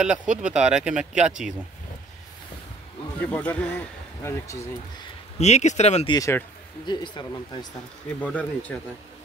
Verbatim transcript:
अल्लाह खुद बता रहा है कि मैं क्या चीज़ हूँ। ये बॉर्डर में अलग चीज़ है। ये किस तरह बनती है शर्ट? ये इस तरह बनता है, इस तरह। ये बॉर्डर नीचे आता है।